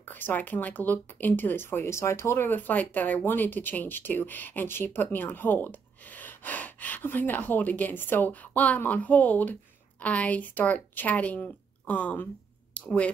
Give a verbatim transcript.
so I can like look into this for you. So I told her the flight that I wanted to change to, and she put me on hold. I'm like, that hold again. So while I'm on hold, I start chatting um with